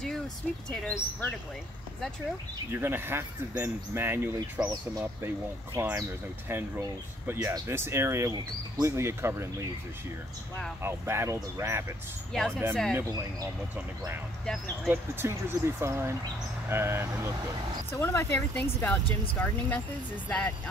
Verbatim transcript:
do sweet potatoes vertically. Is that true? You're going to have to then manually trellis them up. They won't climb. There's no tendrils. But yeah, this area will completely get covered in leaves this year. Wow. I'll battle the rabbits yeah, on them say. nibbling on what's on the ground. Definitely. But the tubers will be fine and it'll look good. So one of my favorite things about Jim's gardening methods is that